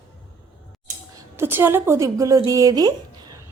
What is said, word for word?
তো চলো প্রদীপগুলো দিয়ে দিই।